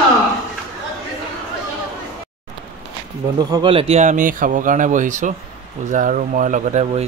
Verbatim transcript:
বন্ধুসকল এতিয়া আমি খাবৰ কাৰণে বহিছোঁ পূজা আৰু মই লগতে বহি